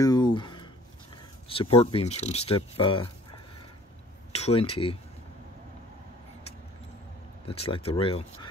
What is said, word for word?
Two support beams from step uh, twenty. That's like the rail.